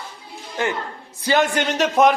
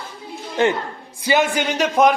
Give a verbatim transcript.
Evet. Siyah zeminde park